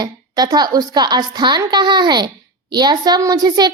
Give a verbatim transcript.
तथा उसका स्थान कहाँ है, यह सब मुझसे